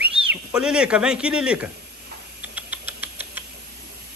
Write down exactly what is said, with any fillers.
Ô, Lilica, vem aqui, Lilica.